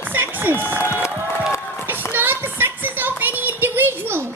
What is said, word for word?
Success. It's not the success of any individual.